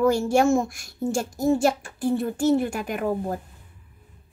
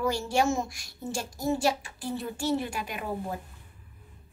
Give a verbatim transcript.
Oh, dia mau injak-injak tinju-tinju tapi robot.